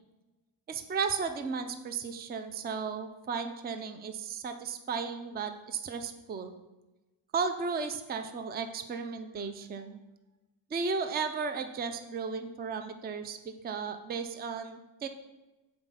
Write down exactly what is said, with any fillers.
Espresso demands precision, so fine tuning is satisfying but stressful. Cold brew is casual experimentation. Do you ever adjust brewing parameters because based on